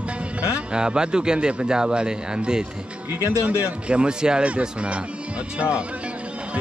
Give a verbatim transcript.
हाँ वाधू कहते पंजाब वाले आंदे इत्थे की कहंदे हुंदे आ कि मूसे वाले ते सुना। अच्छा